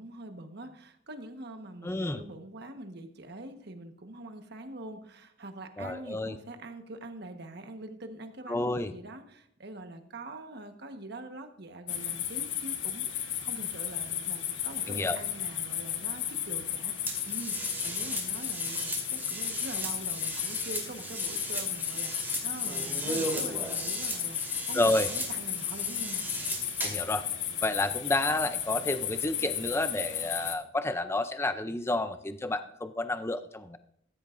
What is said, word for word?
cũng hơi bận á, có những hôm mà mình đói Ừm. bụng quá, mình dậy trễ thì mình cũng hông ăn sáng luôn, hoặc là Trời ăn thì cũng ơi! sẽ ăn, kiểu, ăn đại đại, ăn linh tinh, ăn cái bánh mì gì Rồi. đó để, gọi là, có, ơ, có gì đó lót dạ rồi làm biếng, chứ cũng hông thực sự là một có một cái Mình bữa hiểu. ăn nào, gọi là, nó chất lượng cả. Ừm, bạn nếu mà nói là chắc cũng rất là lâu rồi là cũng chưa có một cái bữa cơm nào, gọi là, nó, gọi là, no đủ rồi, rồi, gọi là, có một Rồi. món canh này nọ luôn á nha. Mình hiểu rồi. Vậy là cũng đã lại có thêm một cái dữ kiện nữa để, à, có thể là nó sẽ là cái lý do mà khiến cho bạn không có năng lượng trong một ngày.